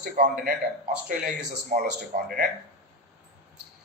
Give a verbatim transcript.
continent and Australia is the smallest continent.